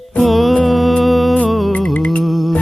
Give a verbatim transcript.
Oh